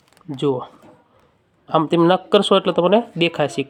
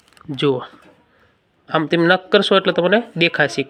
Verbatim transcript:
જુઓ આમ તેમ નક કરશો એટલે તમને દેખાશે